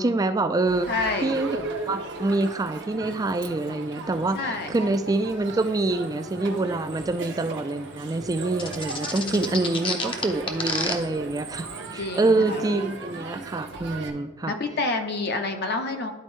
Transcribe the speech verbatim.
ใช่ไหมแบบเออใช่ที่เห็นว่ามีขายที่ในไทยหรืออะไรเงี้ยแต่ว่าใช่คือในซีรีส์มันก็มีอย่างเงี้ยซีรีส์โบราณมันจะมีตลอดเลยนะในซีรีส์อะไรเงี้ยต้องกินอันนี้นะต้องสื่ออันนี้อะไรอย่างเงี้ยค่ะจริเองอจริงอย่างเงี้ยค่ะอืมค่ะแล้วพี่แต่มีอะไรมาเล่าให้น้อง